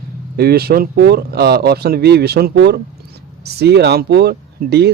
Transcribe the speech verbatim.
Vishunpur, option B Vishunpur, C Rampur, D